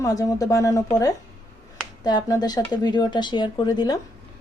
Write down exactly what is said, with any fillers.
মাঝে মধ্যে বানানো পরে, তাই আপনাদের সাথে ভিডিওটা শেয়ার করে দিলাম।